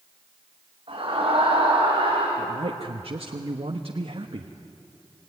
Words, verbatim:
It might come just when you want it to be happy.